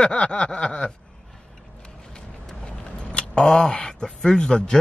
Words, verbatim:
Oh, the food's legit.